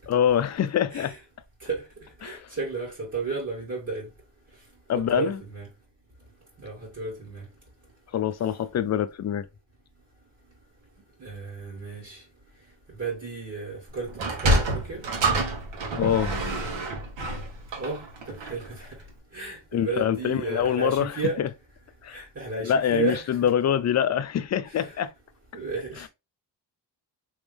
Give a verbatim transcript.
اه. شكلي هخسر. طب يلا بينا نبدأ انت. حط ابدا بلد في انا. دماغك. اه حط بلد في دماغك. خلاص انا حطيت بلد في دماغي. آه ماشي. البلد دي آه، في قارة في قارة أفريقيا. اه. اه طب حلو ده. انت البلد انت إيه دي من آه، اول احنا عايشين مره؟ فيها. احنا عايشين لا يعني فيها. مش للدرجات دي، لا.